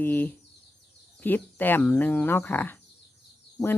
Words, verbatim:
พิษแต้มหนึ่งเนาะค่ะเมื่อ